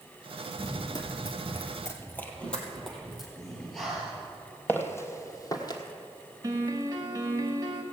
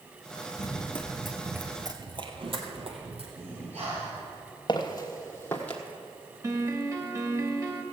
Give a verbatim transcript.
(no speech)